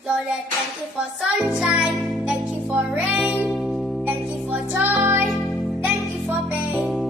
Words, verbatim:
Lord, I thank you for sunshine, thank you for rain, thank you for joy, thank you for pain.